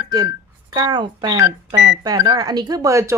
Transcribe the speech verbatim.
เจ็ดเก้าแปดแปดแปดแล้วอันนี้คือเบอร์โจ